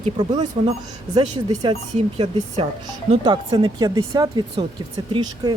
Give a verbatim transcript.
І пробилось воно за шістдесят сім п'ятдесят. Ну так, це не п'ятдесят відсотків, це трішки